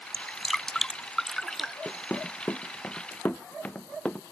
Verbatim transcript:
(no speech)